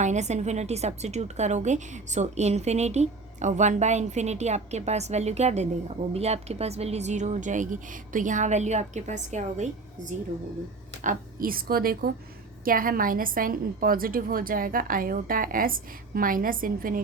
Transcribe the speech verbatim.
Minus infinity substitute करोगे सो infinity, और one by infinity आपके पास वैल्यू क्या दे देगा, वो भी आपके पास वैल्यू ज़ीरो हो जाएगी। तो यहाँ वैल्यू आपके पास क्या हो गई, ज़ीरो हो गई। अब इसको देखो क्या है, माइनस साइन पॉजिटिव हो जाएगा, आयोटा एस माइनस इन्फिनिटी